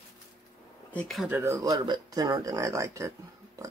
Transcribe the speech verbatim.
They cut it a little bit thinner than I liked it, but